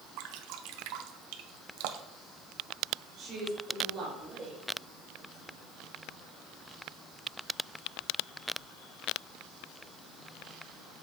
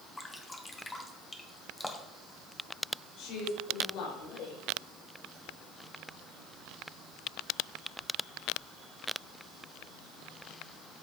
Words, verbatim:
She's lovely.